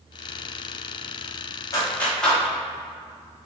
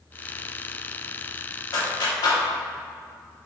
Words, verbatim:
(no speech)